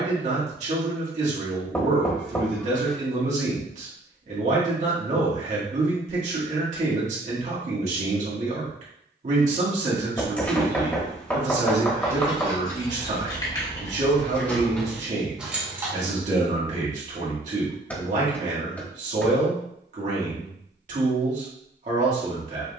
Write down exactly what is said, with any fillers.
Why did not the children of Israel whirl through the desert in limousines? And why did not Noah have moving picture entertainments and talking machines on the ark? Read some sentence repeatedly, emphasizing a different word each time, and show how the meanings change, as is done on page twenty-two. In like manner, soil, grain, tools are also emphatic.